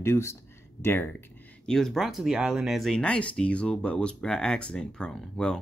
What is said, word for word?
introduced Derek. He was brought to the island as a nice diesel, but was accident prone. Well,